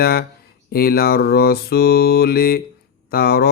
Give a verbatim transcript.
ইলার রাসূলি তার